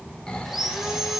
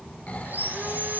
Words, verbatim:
(no speech)